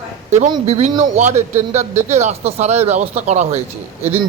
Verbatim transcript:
এবং বিভিন্ন ওয়ার্ডে টেন্ডার ডেকে রাস্তা সারাইয়ের ব্যবস্থা করা হয়েছে। এদিন